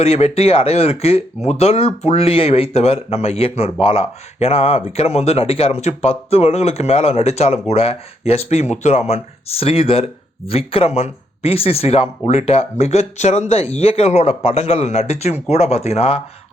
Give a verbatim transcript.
பெரிய வெற்றியை அடைவதற்கு முதல் புள்ளியை வைத்தவர் நம்ம இயக்குனர் பாலா. ஏன்னா விக்ரம் வந்து நடிக்க ஆரம்பித்து பத்து வருடங்களுக்கு மேலே நடித்தாலும் கூட SP Muthuraman, Sridhar, Vikraman, B C Sriram உள்ளிட்ட மிகச்சிறந்த இயக்குநர்களோட படங்கள் நடிச்சும் கூட பார்த்தீங்கன்னா